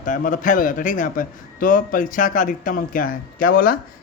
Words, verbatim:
मतलब फेल हो जाता है, ठीक ना। यहाँ पर तो परीक्षा का अधिकतम अंक क्या है, क्या बोला